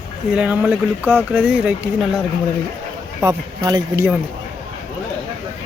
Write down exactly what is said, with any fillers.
இதில் நம்மளுக்கு லுக் ஆக்குறது ரைட், இது நல்லா இருக்கும் போல இருக்குது. பார்ப்போம் நாளைக்கு விடிய வந்து.